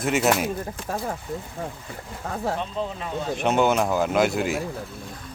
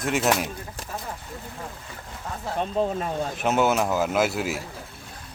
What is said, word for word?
ঝুড়িখানি সম্ভাবনা হওয়ার নয় ঝুড়ি।